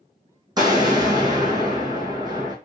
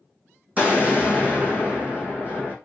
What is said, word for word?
(no speech)